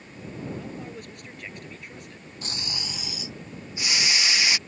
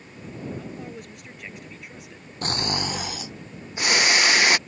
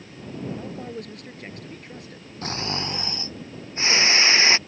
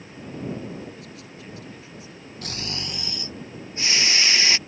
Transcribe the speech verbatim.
How far was Mister Jenks to be trusted?